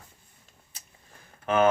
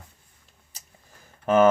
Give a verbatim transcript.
어,